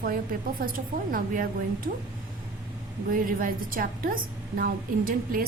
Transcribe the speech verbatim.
for your paper. First of all, now we are going to we revise the chapters. Now Indian place